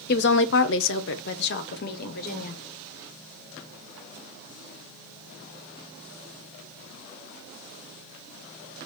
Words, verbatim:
He was only partly sobered by the shock of meeting Virginia.